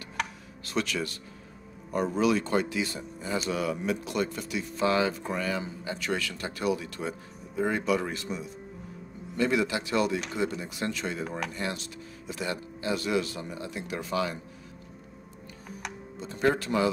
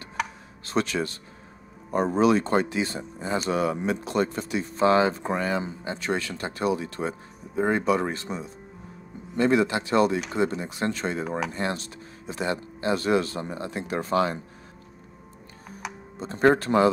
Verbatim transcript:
switches are really quite decent. It has a mid-click fifty-five gram actuation tactility to it, very buttery smooth. Maybe the tactility could have been accentuated or enhanced if they had as is. I mean, I think they're fine. But compared to my other